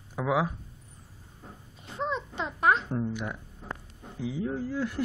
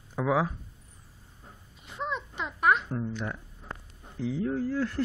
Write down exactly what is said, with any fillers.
Apa? Foto tah? Enggak. Iya iya.